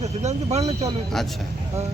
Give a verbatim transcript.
भांडण चालू आहे. अच्छा.